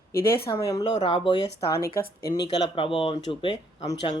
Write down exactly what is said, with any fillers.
ఇదే సమయంలో రాబోయే స్థానిక ఎన్నికల ప్రభావం చూపే అంశంగా